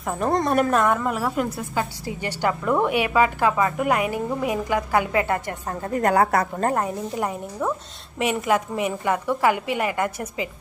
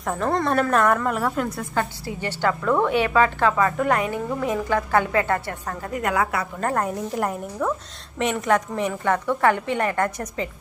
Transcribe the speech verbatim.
తను మనం నార్మల్గా ప్రిన్సెస్ కట్ స్టిచ్ చేసేటప్పుడు ఏ పార్ట్కి ఆ పార్ట్ లైనింగ్ మెయిన్ క్లాత్ కలిపి అటాచ్ చేస్తాం కదా, ఇది ఎలా కాకుండా లైనింగ్కి లైనింగ్ మెయిన్ క్లాత్కి మెయిన్ క్లాత్కు కలిపి ఇలా అటాచ్ చేసి పెట్టు